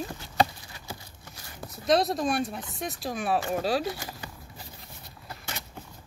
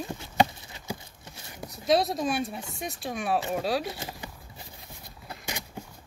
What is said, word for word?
So those are the ones my sister-in-law ordered.